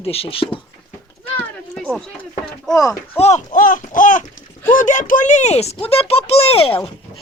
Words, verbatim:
Куди ще йшла? Зараз, дивись, вже не треба. О, о, о, о! Куди поліз? Куди поплив?